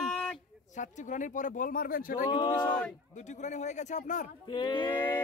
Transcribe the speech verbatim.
সাতটি ঘুরানির পরে বল মারবেন, সেটাই কিন্তু বিষয়। দুটি ঘুরানি হয়ে গেছে আপনার।